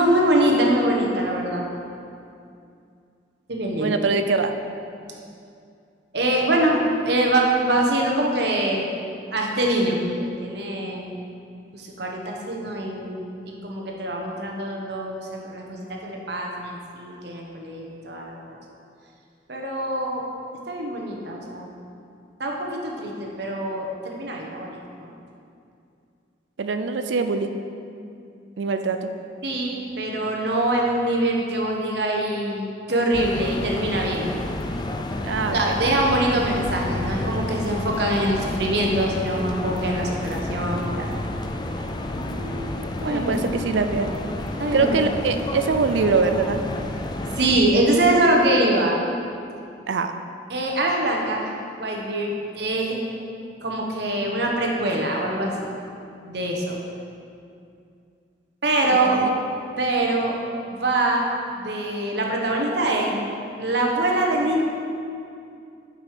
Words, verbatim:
muy bonita, muy bonita, la verdad. Estoy bien. Bueno, pero ¿de qué va? Eh, bueno, eh, va, va haciendo como que a este niño tiene pues, su carita así, ¿no? Y, y como que te va mostrando los, las cositas que le pasan, así, que en el colegio y todas las cosas. Pero está bien bonita, o sea, está un poquito triste, pero termina bien, bonita. Pero él no recibe bullying ni maltrato. Sí, pero no en un nivel que vos digáis qué horrible y termina bien. Ah, o sea, deja un bonito mensaje, no es como que se enfoca en el sufrimiento, sino como que en la superación. Bueno, puede ser que sí la vea. Creo que eh, ese es un libro, ¿verdad? Sí, entonces eso es lo que iba. Ajá. Eh, Alas Blancas, Whitebeard, es como que una precuela o algo así de eso. Pero, pero va de la protagonista es la abuela de Nick.